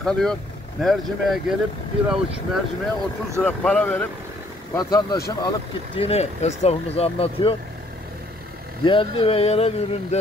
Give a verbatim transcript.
kalıyor. Mercimeğe gelip bir avuç mercimeğe otuz lira para verip vatandaşın alıp gittiğini esnafımız anlatıyor. Yerli ve yerel üründe